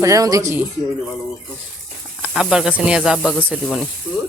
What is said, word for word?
ওটার মধ্যে কি আব্বার কাছে নিয়ে যা আব্বা গোসল দিবনি।